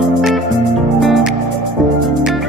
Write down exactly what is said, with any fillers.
(no speech)